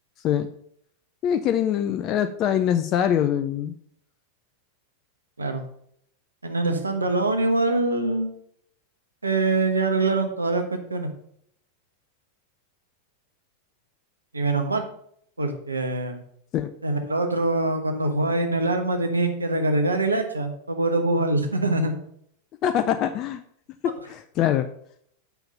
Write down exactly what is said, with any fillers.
Sí. Es que era, in- era hasta innecesario. Sí. Claro. En el standalone igual eh, ya arreglaron todas las cuestiones. Y menos mal, porque Sí. en el otro, cuando jugabas en el arma, tenías que recargar el hacha para poder ocuparla. Claro.